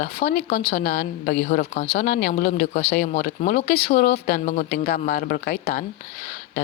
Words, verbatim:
Phonic konsonan bagi huruf konsonan yang belum dikuasai murid melukis huruf dan menggunting gambar berkaitan